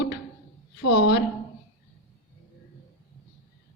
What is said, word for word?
for